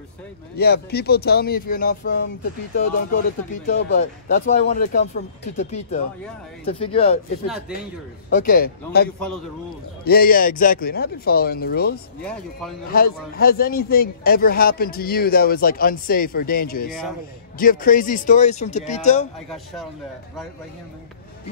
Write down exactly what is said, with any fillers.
Say, man. Yeah, people tell me if you're not from Tepito, no, don't no, go to Tepito, but that's why I wanted to come from to Tepito. Oh, yeah, hey, to figure out if it's, it's not dangerous. Okay. As long as you follow the rules. Yeah, yeah, exactly. And I've been following the rules. Yeah, you're following the rules. Has has anything ever happened to you that was like unsafe or dangerous? Yeah. Do you have crazy stories from Tepito? Yeah, I got shot on the right right here, man.